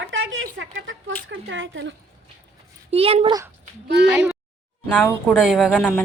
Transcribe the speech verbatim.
ನಾವು ಕೂಡ ಇವಾಗ ನಮ್ಮ